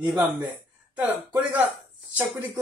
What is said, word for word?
にばんめ。ただ、これが着陸